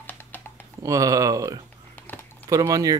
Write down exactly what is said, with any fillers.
Whoa. Put them on your